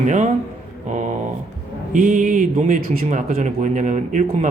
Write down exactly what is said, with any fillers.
그러면 어, 이 놈의 중심은 아까 전에 뭐였냐면 일,